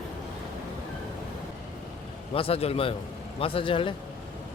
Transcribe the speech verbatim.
마사지 얼마요? 마사지 할래?